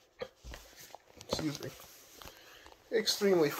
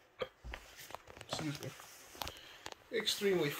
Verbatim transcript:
excuse me, extremely